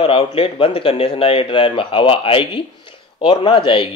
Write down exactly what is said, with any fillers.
और आउटलेट बंद करने से ना ये ड्रायर में हवा आएगी और ना जाएगी।